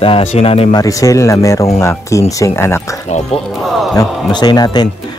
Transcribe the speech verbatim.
uh, si Nanay Maricel na merong uh, kinseng anak. Opo. No, mustahin natin.